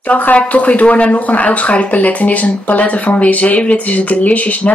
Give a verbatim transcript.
Dan ga ik toch weer door naar nog een uitgeschakeld palet. En dit is een palet van W zeven. Dit is het Delicious